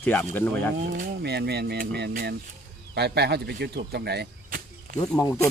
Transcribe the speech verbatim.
เชื่อมกันว่าอยากแมนแมนแมนแมนแมนไปไปเขาจะไปจุดถูกตรงไหนจุดมองต้น